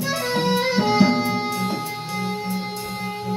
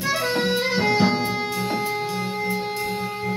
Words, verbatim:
(no speech)